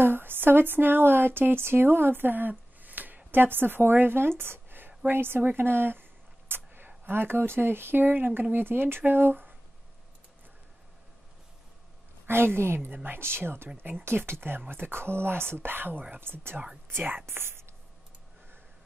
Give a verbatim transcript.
Oh, so it's now uh, day two of the Depths of Horror event, right? So we're gonna uh, go to here, and I'm gonna read the intro. I named them my children and gifted them with the colossal power of the dark depths.